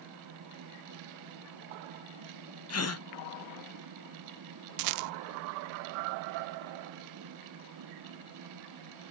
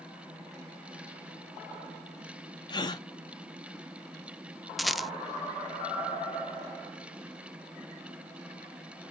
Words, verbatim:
(no speech)